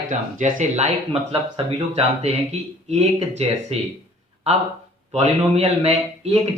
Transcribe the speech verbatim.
जैसे लाइक मतलब सभी लोग जानते हैं कि एक जैसे। अब पॉलिनोमियल में एक